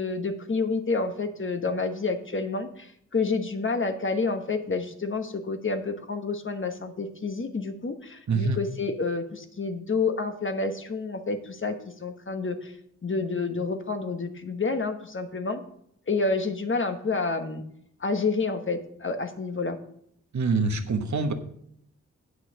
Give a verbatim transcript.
de priorité, en fait, heu, dans ma vie actuellement, que j'ai du mal à caler, en fait, bah, justement ce côté un peu prendre soin de ma santé physique du coup, Mmh vu mh. que c'est, heu, tout ce qui est dos, inflammation, en fait, tout ça qui sont en train de de de de reprendre de plus belle, hein, tout simplement et heu, j'ai du mal un peu à, mmh, à gérer, en fait, heu, à ce niveau-là. Mmh, je comprends, bah